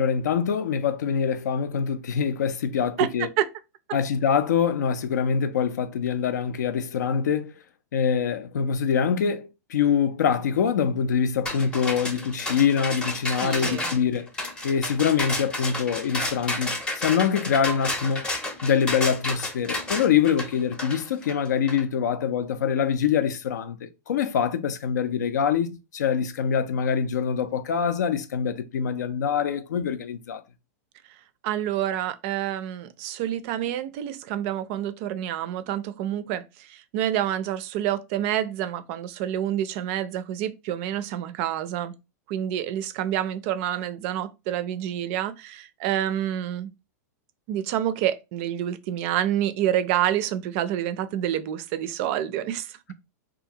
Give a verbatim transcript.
Allora intanto mi hai fatto venire fame con tutti questi piatti che hai citato. No, sicuramente poi il fatto di andare anche al ristorante è, come posso dire, anche più pratico da un punto di vista appunto di cucina, di cucinare, di Sì, pulire e sicuramente appunto i ristoranti sanno anche creare un attimo delle belle atmosfere. E allora io volevo chiederti, visto che magari vi ritrovate a volte a fare la vigilia al ristorante, come fate per scambiarvi i regali? Cioè li scambiate magari il giorno dopo a casa, li scambiate prima di andare, come vi organizzate? allora, ehm, solitamente li scambiamo quando torniamo, tanto comunque noi andiamo a mangiar sulle otto e mezza, ma quando son le undici e mezza così più o meno siamo a casa, quindi li scambiamo intorno alla mezzanotte della vigilia. Ehm, diciamo che negli ultimi anni i regali son più che altro diventate delle buste di soldi onesta